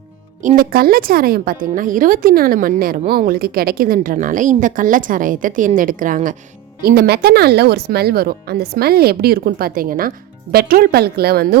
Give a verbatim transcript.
இந்த கள்ளச்சாராயம் பார்த்திங்கன்னா இருபத்தி நாலு மணி நேரமும் அவங்களுக்கு கிடைக்குதுன்றனால இந்த கள்ளச்சாராயத்தை தேர்ந்தெடுக்கிறாங்க. இந்த மெத்தனாலில் ஒரு ஸ்மெல் வரும். அந்த ஸ்மெல் எப்படி இருக்குன்னு பார்த்தீங்கன்னா பெட்ரோல் பல்கில் வந்து